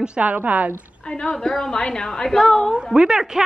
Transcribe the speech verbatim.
saddle pads. I know, they're all mine now. I got no. We better catch